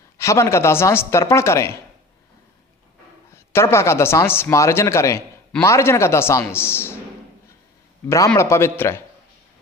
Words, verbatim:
हवन का दशांश तर्पण करें, तर्पण का दशांश मार्जन करें, मार्जन का दशांश ब्राह्मण पवित्र।